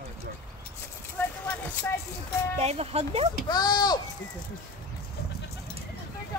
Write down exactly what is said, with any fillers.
Jij hebt een hotdog?